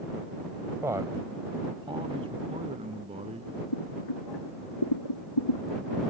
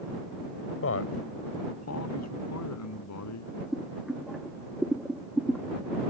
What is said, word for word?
Five. All of these recorded in the body.